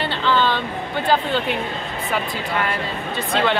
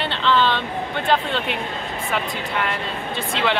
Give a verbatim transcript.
And, um, but definitely looking sub two ten and just see what